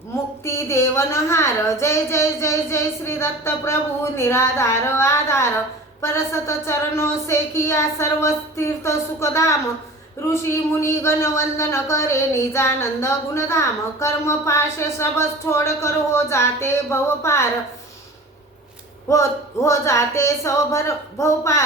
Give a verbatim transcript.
मुक्ती देवनहार, जय जय जय जय श्री दत्त प्रभु निराधार आधार, परसत चरणों से किया सर्व तीर्थ सुखधाम, ऋषि मुनि गण वंदन करे निजानंद गुणधाम, कर्म पाश सब छोड़ कर हो जाते भव पार, हो, हो जाते सौ भव पार।